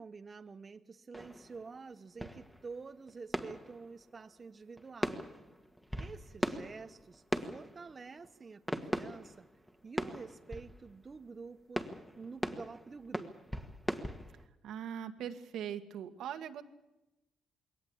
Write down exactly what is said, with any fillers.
combinar momentos silenciosos em que todos respeitam o espaço individual. Esses gestos fortalecem a confiança e o respeito do grupo no próprio grupo. Ah, perfeito. Olha,